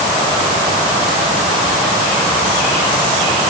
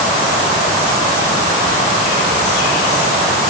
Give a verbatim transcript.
(no speech)